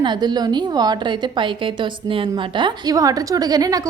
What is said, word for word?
నదుల్లోని water అయితే పైకి అయితే వస్తున్నాయి అనమాట. ఈ వాటర్ చూడగానే నాకు